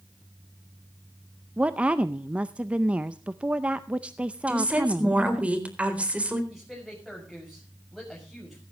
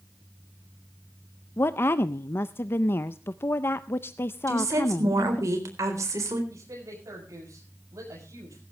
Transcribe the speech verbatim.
What agony must have been theirs before that which they Two saw cents coming more a and week out of Sicily. He spitted a third goose, lit a huge